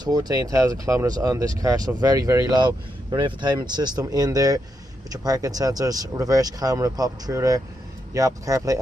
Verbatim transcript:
fourteen thousand kilometers on this car, so very very low. Your infotainment system in there with your parking sensors, reverse camera popping through there, your Apple CarPlay